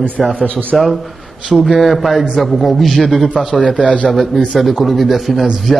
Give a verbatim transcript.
ministère des Affaires sociales. Si vous avez par exemple, vous êtes obligé de toute façon d'interagir avec le ministère de l'économie et des finances via